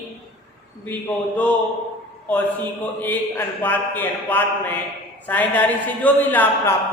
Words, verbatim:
B को दो और सी को एक अनुपात के अनुपात में साझेदारी से जो भी लाभ प्राप्त